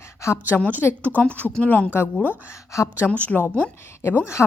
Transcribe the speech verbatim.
half চামচের একটু কম শুকনো লঙ্কা গুঁড়ো, হাফ চামচ লবণ এবং হাফ